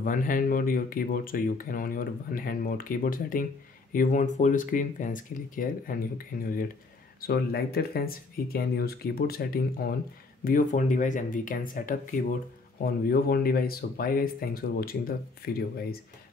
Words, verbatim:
one hand mode your keyboard, so you can on your one hand mode keyboard setting. You want full screen, fans click here and you can use it. So like that fans, we can use keyboard setting on Vivo phone device and we can set up keyboard on Vivo phone device. So bye guys, thanks for watching the video guys.